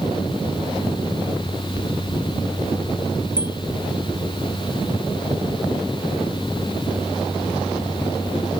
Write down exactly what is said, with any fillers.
(no speech)